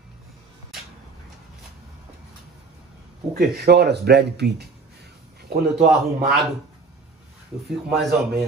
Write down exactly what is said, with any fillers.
Por que choras, Brad Pitt? Quando eu tô arrumado, eu fico mais ou menos.